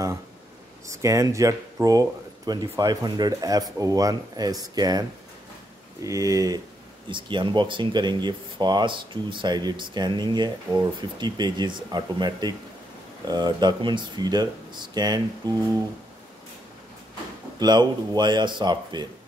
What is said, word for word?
uh, ScanJet Pro twenty-five hundred F one scan, ये इसकी unboxing करेंगे। फास्ट टू साइडेड स्कैनिंग है और fifty pages automatic documents feeder, scan to cloud via software.